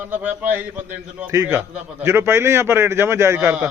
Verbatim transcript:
ਦਾ ਆਪਾਂ ਇਹ ਜੀ ਬੰਦੇ ਨੂੰ ਤੈਨੂੰ ਆਪਣੇ ਹੱਥ ਦਾ ਪਤਾ ਜਦੋਂ ਪਹਿਲਾਂ ਹੀ ਆਪਾਂ ਰੇਟ ਜਮਾ ਜਾਇਜ਼ ਕਰਤਾ